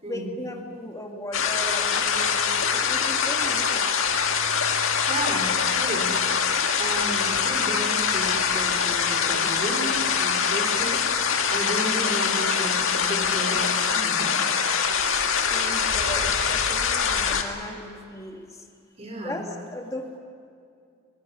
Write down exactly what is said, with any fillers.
waking up to a water, it is very easy. Yeah, true. Um, this is very things that we can do and places and really manage to take care of since uh, especially the banana leaf meals. Yeah. Plus, uh, the